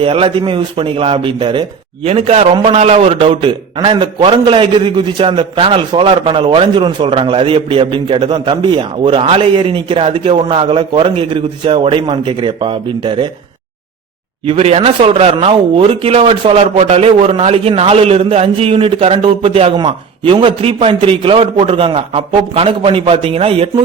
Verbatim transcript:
எல்லாத்தையுமே யூஸ் பண்ணிக்கலாம் அப்படின்ட்டாரு. எனக்கா ரொம்ப நாளா ஒரு டவுட், ஆனா இந்த குரங்குல எகிரி குதிச்சா அந்த பேனல் சோலார் பேனல் உடஞ்சிரும் சொல்றாங்களா, அது எப்படி அப்படின்னு கேட்டதும், தம்பி ஒரு ஆளை ஏறி நிக்கிறேன் அதுக்கே ஒன்னும் ஆகல, குரங்கு எகிரி குதிச்சா உடைமான்னு கேக்குறியப்பா அப்படின்ட்டாரு. இவர் என்ன சொல்றாருன்னா, ஒரு கிலோவாட் சோலார் போட்டாலே ஒரு நாளைக்கு நாலுல இருந்து அஞ்சு யூனிட் கரண்ட் உற்பத்தி ஆகுமா. இவங்க த்ரீ பாயிண்ட் த்ரீ கிலோவாட் போட்டிருக்காங்க. அப்போ கணக்கு பண்ணி பாத்தீங்கன்னா எட்நூத்தி